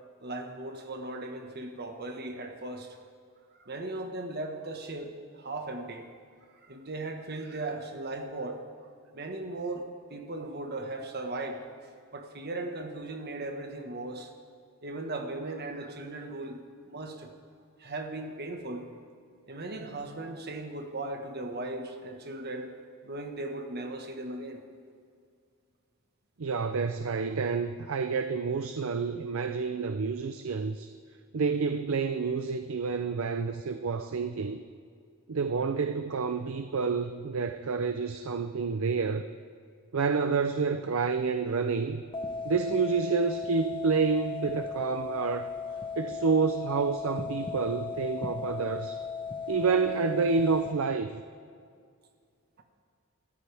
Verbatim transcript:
Lifeboats were not even filled properly at first. Many of them left the ship half empty. If they had filled their lifeboat, many more people would have survived. But fear and confusion made everything worse. Even the women and the children who must have been painful. Imagine husbands saying goodbye to their wives and children, knowing they would never see them again. Yeah, that's right. And I get emotional imagining the musicians. They kept playing music even when the ship was sinking. They wanted to calm people that courage is something rare. When others were crying and running, these musicians keep playing with a calm heart. It shows how some people think of others, even at the end of life.